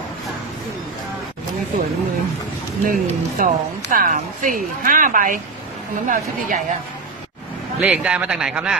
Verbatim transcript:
สามสี่ห้ามันสวยนะมือหนึ่งสองสามสี่ห้าใบมันแบบชุดใหญ่ๆอ่ะเลขได้มาจากไหนครับน่ะ